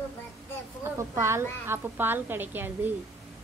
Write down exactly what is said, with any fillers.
அப்ப பால் அப்ப பால் கிடைக்காது.